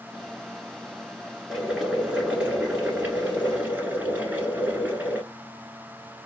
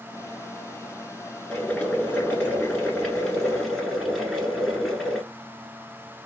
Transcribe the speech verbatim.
(no speech)